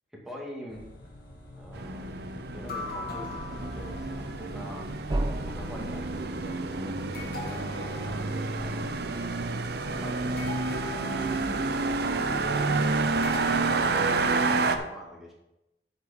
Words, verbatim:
Che poi, mhmm, uhm, io non so se si dice una una qualità di vita sicuramente importante è fare una vita umana che